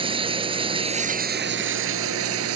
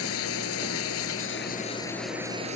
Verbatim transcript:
(no speech)